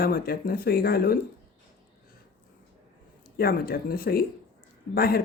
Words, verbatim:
या मत्यातनं सुई घालून या मत्यातनं सुई बाहेर